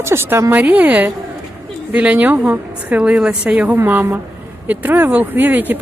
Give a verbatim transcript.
Бачиш, там Марія, біля нього схилилася його мама. І троє волхвів, які